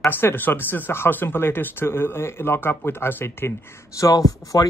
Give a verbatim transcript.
That's it. So this is how simple it is to uh, lock up with iOS eighteen. So for